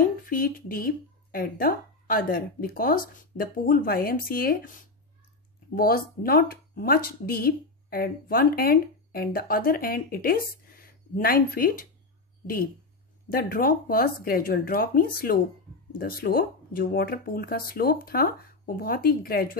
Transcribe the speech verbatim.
nine feet deep at the other, because the pool Y M C A was not much deep at one end and the other end it is nine feet deep. The drop was gradual. Drop means slope. The slope, जो water pool का slope था वो बहुत ही gradual